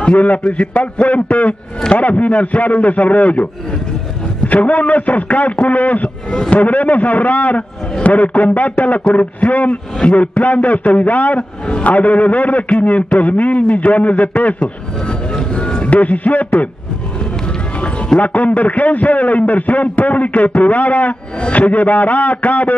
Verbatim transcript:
y en la principal fuente para financiar el desarrollo. Según nuestros cálculos, podremos ahorrar por el combate a la corrupción y el plan de austeridad alrededor de quinientos mil millones de pesos. diecisiete. La convergencia de la inversión pública y privada se llevará a cabo